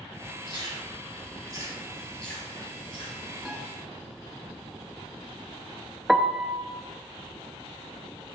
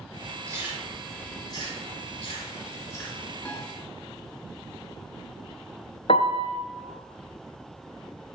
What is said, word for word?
(no speech)